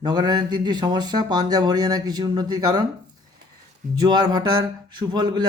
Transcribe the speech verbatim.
নগাল্যান্ডের তিনটি সমস্যা পাঞ্জাব হরিয়ানা কৃষি উন্নতির কারণ জোয়ার ভাটার সুফলগুলি